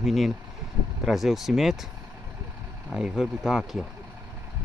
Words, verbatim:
Menino trazer o cimento, aí vai botar aqui, ó.